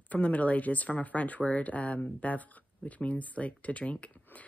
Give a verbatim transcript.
from the Middle Ages, from a French word, um, bèvre, which means like to drink.